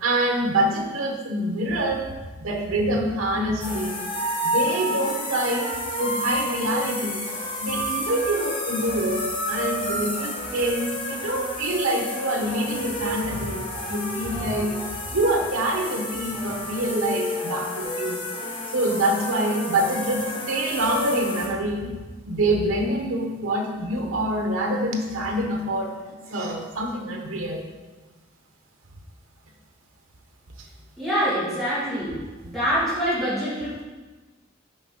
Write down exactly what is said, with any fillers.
And budget trips mirror that rhythm honestly. They don't try to hide reality. They invite you to move, and when the trip ends, you don't feel like you are leaving it randomly. You feel like you are carrying a piece of real life back with you. So that's why budget trips stay longer in memory. They blend into what you are rather than standing apart for something unreal. Yeah, exactly. That's why budget